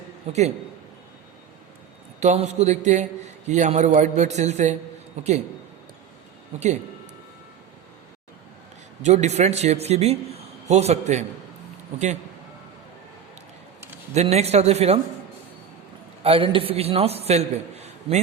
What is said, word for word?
Okay, तो हम उसको देखते हैं कि ये हमारे वाइट ब्लड सेल्स है। ओके ओके जो डिफरेंट शेप्स के भी हो सकते हैं। ओके, देन नेक्स्ट आते फिर हम आइडेंटिफिकेशन ऑफ सेल पे।